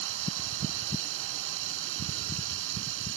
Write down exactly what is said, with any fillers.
(no speech)